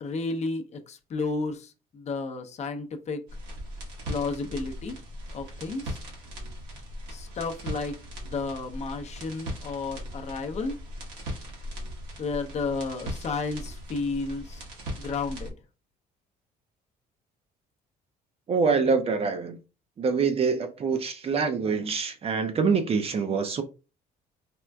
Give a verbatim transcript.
really explores the scientific plausibility of things. Stuff like The Martian or Arrival, where the science feels grounded. Oh, I loved Arrival. The way they approached language and communication was so